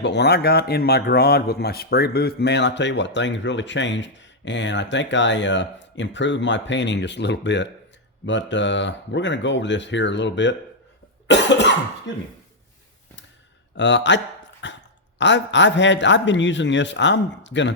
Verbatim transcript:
But when I got in my garage with my spray booth, man, I tell you what, things really changed. And I think I uh, improved my painting just a little bit. But uh, we're going to go over this here a little bit. Excuse me. Uh, I, I've, I've had, I've been using this. I'm going to